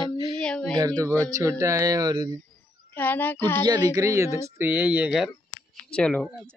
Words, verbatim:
घर तो बहुत छोटा है और खाना कुटिया दिख रही है दोस्तों, यही है घर। चलो।